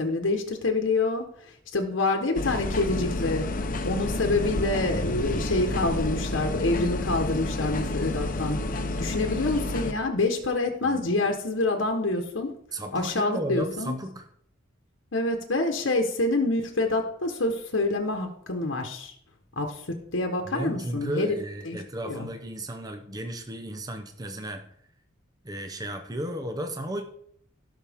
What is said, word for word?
bile değiştirtebiliyor. İşte bu vardı ya bir tane kedicikli. Onun sebebiyle şeyi kaldırmışlar, evrimi kaldırmışlar müfredattan. Düşünebiliyor musun ya? Beş para etmez, ciğersiz bir adam diyorsun. Sapık aşağılık diyorsun. Sapık. Evet ve şey senin müfredatta söz söyleme hakkın var. Absürt diye bakar evet, mısın? Çünkü Herif, etrafındaki diyor. insanlar geniş bir insan kitlesine e, şey yapıyor. O da sana o